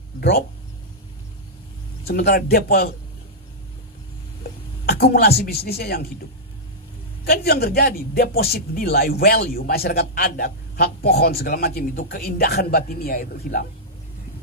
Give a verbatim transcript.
drop, sementara depo akumulasi bisnisnya yang hidup. Kan itu yang terjadi. Deposit nilai, value, masyarakat adat, hak pohon segala macam itu, keindahan batinia itu hilang.